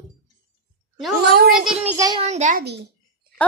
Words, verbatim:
No, no, already bigay on Daddy.